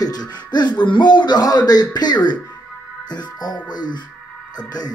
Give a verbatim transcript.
picture. Just remove the holiday period, and it's always a day.